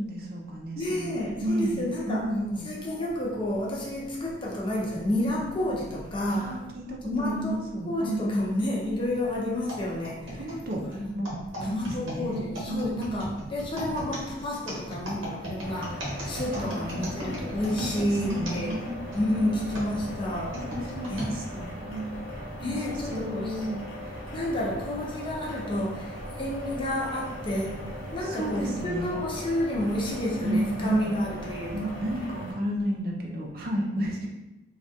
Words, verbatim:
ですかね、そのねえ、そうですよ。なんか、うん。最近よくこう、私作ったことないんですよ。ニラ麹とか、ああ、聞いたことあトマトります。麹とかもね、いろいろありますよね。トマト、うん、トマト麹、そう、なんか、で、それもまたパスタとかなんかいろんなスープとかに混ぜると美味しいって、うん、聞きました。私もパスタ、ね、ちょっとこう、なんだろう、麹があると塩味があって、なんかそうこう、普通のですね。お塩よりも美味しいですよね。うん、深みがあるというか。何かわからないんだけど、はい、美味しい。